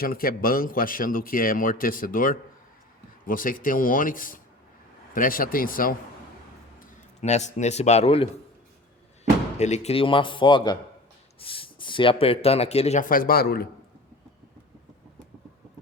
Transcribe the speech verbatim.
achando que é banco, achando que é amortecedor. Você que tem um Onix, preste atenção nesse, nesse barulho. Ele cria uma folga. Se apertando aqui, ele já faz barulho.